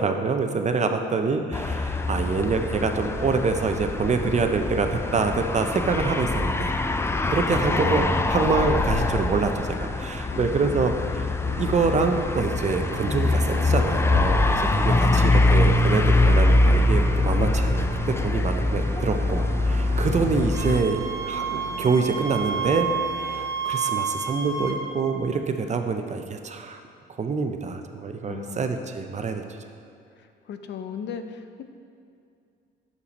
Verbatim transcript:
더라고요. 그래서 내려가 봤더니 아 얘 얘가 좀 오래돼서 이제 보내드려야 될 때가 됐다, 됐다 생각을 하고 있었는데 그렇게 할 거고 황망하게 가실 줄은 몰랐죠 제가. 네 그래서 이거랑 또 이제 건조기가 세트잖아요. 그래서 그게 같이 이렇게 보내드리고 나니까 이게 만만치 않아요. 그때 돈이 많이 들었고 그 돈이 이제 겨우 이제 끝났는데 크리스마스 선물도 있고 뭐 이렇게 되다 보니까 이게 참 고민입니다. 정말 이걸 써야 될지 말아야 될지. 그렇죠. 근데